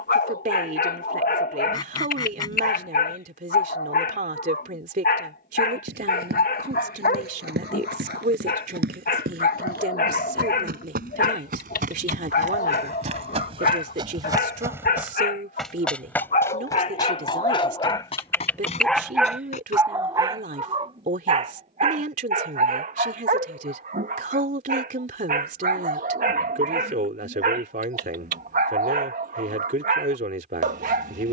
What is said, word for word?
He forbade inflexibly a wholly imaginary interposition on the part of Prince Victor. She looked down in consternation at the exquisite trinkets he had condemned so bluntly. Tonight, if she had one regret, it was that she had struck so feebly. Not that she desired his death, but that she knew it was now her life or his. In the entrance hallway, she hesitated, coldly composed and alert. Goody thought that a very fine thing, for now he had good clothes on his back, and he